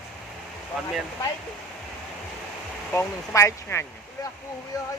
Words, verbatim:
còn miền bông đừng bay ngành